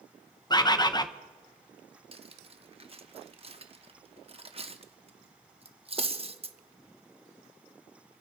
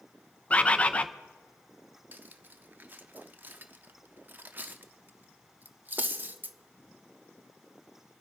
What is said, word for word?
(no speech)